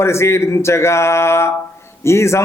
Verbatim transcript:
పరిశీలించగా ఈ